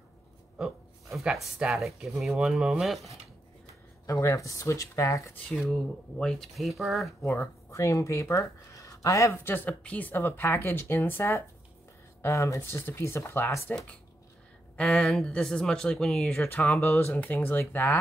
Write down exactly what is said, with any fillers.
Oh, I've got static. Give me one moment. And we're going to have to switch back to white paper or cream paper. I have just a piece of a package inset. Um, it's just a piece of plastic. And this is much like when you use your Tombos and things like that.